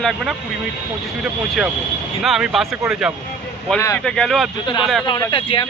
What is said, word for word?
লাগবে না, কুড়ি মিনিট পঁচিশ মিনিটে পৌঁছে যাবো কি না। আমি বাসে করে যাবো, পলিসিতে গেলেও আর দুটো বলে এখন অনেকটা জ্যাম